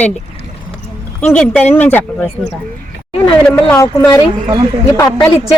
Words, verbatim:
ఇంక ఇంతేనని మేము చెప్పవలసింది. నగరమ్మ లావకుమారి ఈ పట్టాలు ఇచ్చే